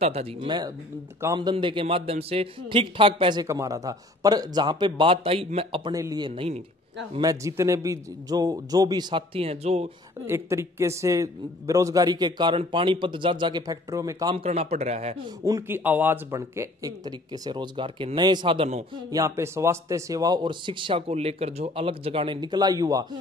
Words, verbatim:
सकता था जी, मैं काम धंधे के माध्यम से ठीक ठाक पैसे कमा रहा था, पर जहाँ पे बात आई मैं अपने लिए नहीं निकली। मैं जितने भी जो जो भी साथी हैं जो एक तरीके से बेरोजगारी के कारण पानीपत जा जाके फैक्ट्रियों में काम करना पड़ रहा है, उनकी आवाज बन के एक तरीके से रोजगार के नए साधनों, यहाँ पे स्वास्थ्य सेवा और शिक्षा को लेकर जो अलग जगाने निकला युवा,